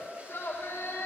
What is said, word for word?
(no speech)